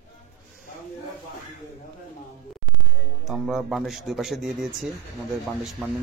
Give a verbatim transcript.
তো আমরা বান্ডিশ দুই পাশে দিয়ে দিয়েছি আমাদের বান্ডিশ বান্ডিং